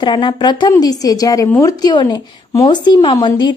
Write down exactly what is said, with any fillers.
નવરાત્રાના પ્રથમ દિવસે જ્યારે મૂર્તિઓને મૌસીમા મંદિર